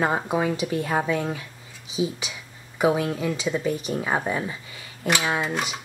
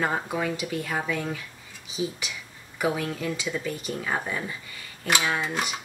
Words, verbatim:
not going to be having heat going into the baking oven. And